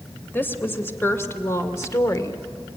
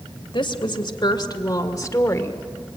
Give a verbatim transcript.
This was his first long story.